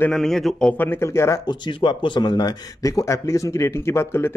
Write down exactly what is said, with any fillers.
देना नहीं है, जो ऑफर निकल के आ रहा है उस चीज को आपको समझना है। देखो एप्लीकेशन की रेटिंग की बात कर लेते हैं।